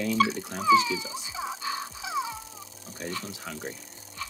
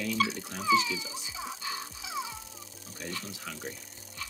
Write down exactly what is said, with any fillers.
game that the clownfish gives us. Okay, this one's hungry.